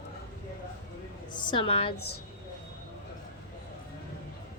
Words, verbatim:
समाज